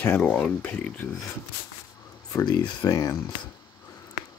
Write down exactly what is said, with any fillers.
catalog pages for these fans.